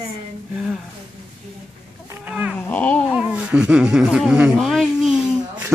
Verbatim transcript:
Oh, oh, Miney.